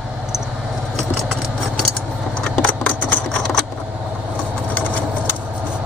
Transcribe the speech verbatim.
(no speech)